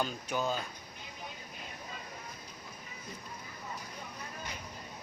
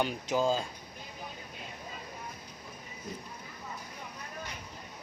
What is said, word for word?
làm cho